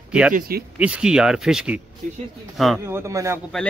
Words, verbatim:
यार इसकी इसकी यार फिश की, हाँ वो तो मैंने आपको पहले